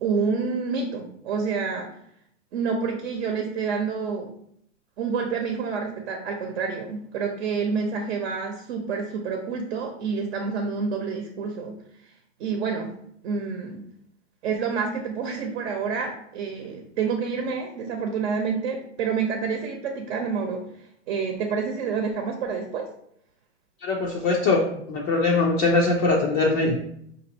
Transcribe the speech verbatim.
un mito. O sea, no porque yo le esté dando un golpe a mi hijo me va a respetar, al contrario, creo que el mensaje va súper, súper oculto y le estamos dando un doble discurso. Y bueno, mmm, es lo más que te puedo decir por ahora. Eh, tengo que irme, desafortunadamente, pero me encantaría seguir platicando, Mauro. Eh, ¿te parece si lo dejamos para después? Claro, por supuesto, no hay problema. Muchas gracias por atenderme.